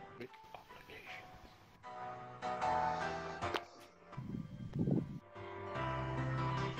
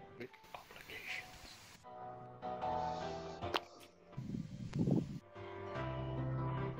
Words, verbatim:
obligations.